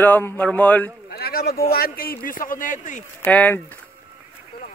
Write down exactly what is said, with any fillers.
Rom, Marmol. Talaga mag-one K views ako na ito eh. And